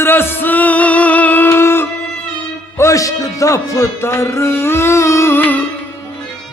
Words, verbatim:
Sırası aşk daftarı